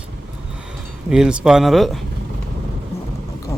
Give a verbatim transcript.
wheel spanner,